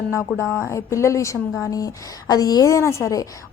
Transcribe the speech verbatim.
అన్నా కూడా పిల్లల విషయం కానీ అది ఏదైనా సరే